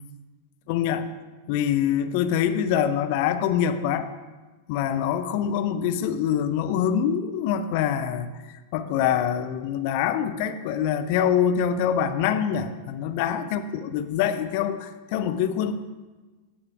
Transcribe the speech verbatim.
Công nhận, vì tôi thấy bây giờ nó đá công nghiệp quá, mà nó không có một cái sự ngẫu hứng, hoặc là hoặc là đá một cách gọi là theo theo theo bản năng nhỉ, mà nó đá theo kiểu được dạy theo theo một cái khuôn